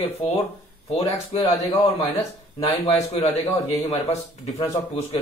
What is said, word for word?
four four x square आ जाएगा और minus nine Y square आ जाएगा और यही हमारे पास डिफरेंस ऑफ टू स्क्वायर